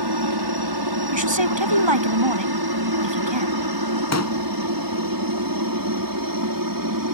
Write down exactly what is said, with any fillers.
You should say whatever you like in the morning.